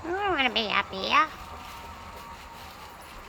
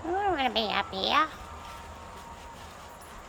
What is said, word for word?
I want to be up here.